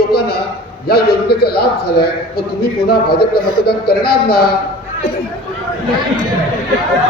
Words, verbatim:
लोकांना या योजनेचा लाभ झालाय, मग तुम्ही पुन्हा भाजपला मतदान करणार ना?